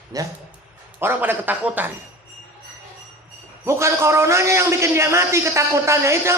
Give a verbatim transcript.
Ya. Orang pada ketakutan. Bukan coronanya yang bikin dia mati, ketakutannya itu yang